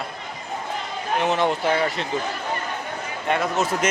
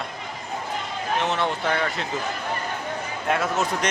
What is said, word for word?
এমন অবস্থা সিন্ধুর এক হাজার করছে